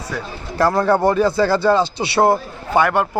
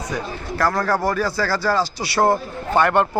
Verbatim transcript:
কামরাঙ্গা বডি আছে এক হাজার আটশোশো, ফাইবার